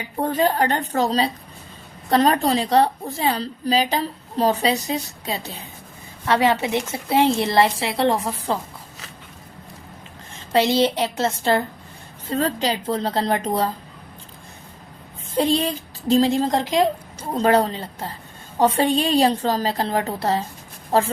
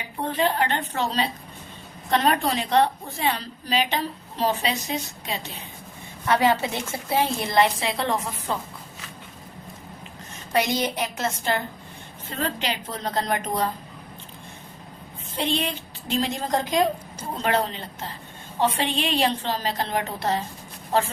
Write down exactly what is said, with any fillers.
Tadpole से adult frog में convert होने का उसे हम मेटामॉर्फोसिस कहते हैं। आप यहाँ पे देख सकते हैं ये life cycle of a frog. पहले ये एग क्लस्टर, फिर वो टैडपोल में कन्वर्ट हुआ, फिर ये धीमे धीमे करके बड़ा होने लगता है और फिर ये यंग फ्रॉग में कन्वर्ट होता है और फिर